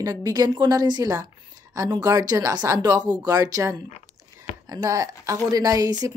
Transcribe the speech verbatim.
Pinagbigyan ko na rin sila. Anong guardian? Saan daw ako guardian? Na, ako rin naisip